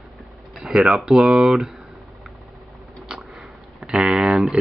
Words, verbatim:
hit upload, and